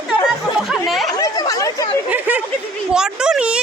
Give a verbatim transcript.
বড্ড নিয়ে